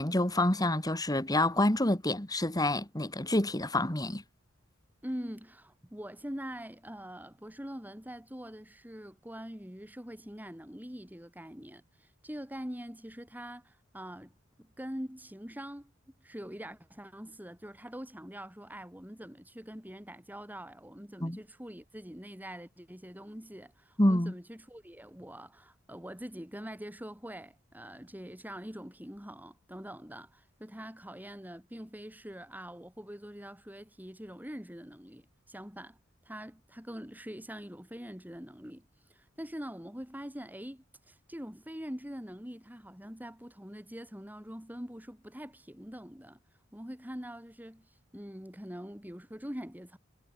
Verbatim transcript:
研究方向就是比较关注的点是在哪个具体的方面呀？嗯，我现在呃博士论文在做的是关于社会情感能力这个概念。这个概念其实它呃跟情商是有一点相似的，就是它都强调说，哎，我们怎么去跟别人打交道呀？我们怎么去处理自己内在的这些东西？我们怎嗯么去处理我呃我自己跟外界社会呃这这样的一种平衡等等的。就它考验的并非是啊我会不会做这道数学题这种认知的能力，相反，它它更是像一种非认知的能力。但是呢，我们会发现，哎，这种非认知的能力，它好像在不同的阶层当中分布是不太平等的。我们会看到，就是嗯，可能比如说中产阶层。